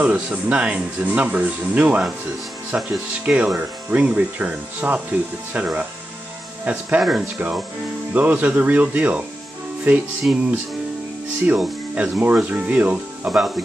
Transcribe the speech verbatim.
Notice of nines and numbers and nuances such as scalar, ring return, sawtooth, et cetera. As patterns go, those are the real deal. Fate seems sealed as more is revealed about the